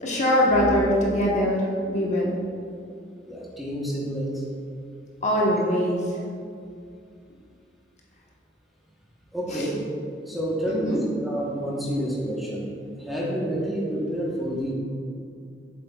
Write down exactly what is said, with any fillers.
Sure, brother, together we will. Yeah, team siblings. Always. Okay, so tell me uh, one serious question. Have you mentally prepared for the